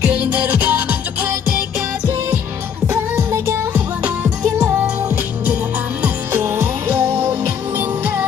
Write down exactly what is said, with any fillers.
끌린 대로가 만족할 때까지 항상 내가 원하길래 You know I'm not scared. Let me know.